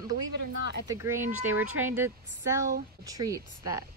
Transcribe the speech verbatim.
Believe it or not, at the Grange, they were trying to sell treats that